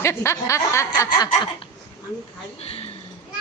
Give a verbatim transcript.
আমি খাই